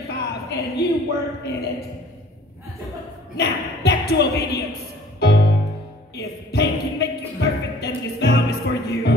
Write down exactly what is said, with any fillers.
five and you weren't in it. Now, back to obedience. If pain can make you perfect, then this vow is for you.